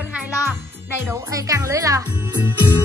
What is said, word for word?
hai lo đầy đủ y căng lưới lo.